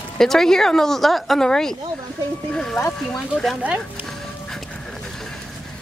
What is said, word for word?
It's right here on the left, on the right. No, but I'm saying, see to the left. You want to go down there?